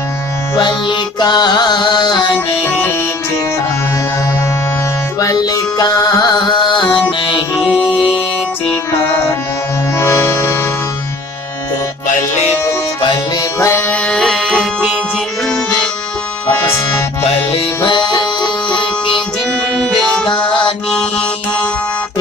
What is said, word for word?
पल का नहीं ठिकाना, पल का नहीं ठिकाना। तो पल पल भर की जिंदगी वापस, पल भर की जिंदगानी